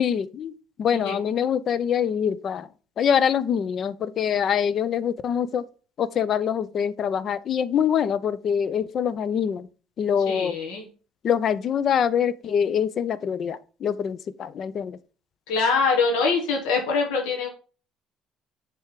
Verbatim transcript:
Sí, bueno, a mí me gustaría ir para, para llevar a los niños, porque a ellos les gusta mucho observarlos a ustedes trabajar y es muy bueno porque eso los anima, lo, Sí. los ayuda a ver que esa es la prioridad, lo principal, ¿me entiendes? Claro, ¿no? Y si ustedes, por ejemplo, tienen